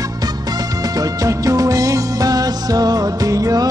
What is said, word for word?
cho cho chú em ba so đi yo